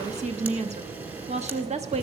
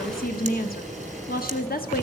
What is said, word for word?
Received an answer. While she was thus waiting